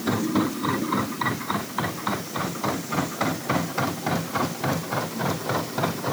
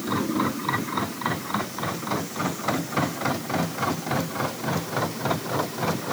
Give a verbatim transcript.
(no speech)